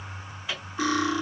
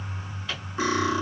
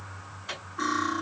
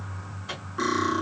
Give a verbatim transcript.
(no speech)